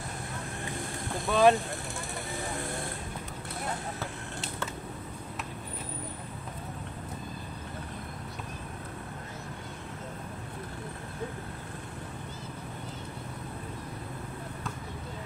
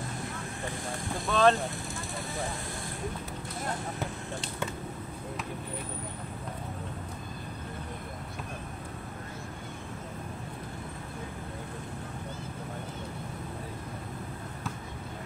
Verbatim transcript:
Ball.